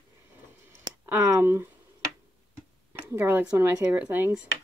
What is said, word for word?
Um, garlic's one of my favorite things.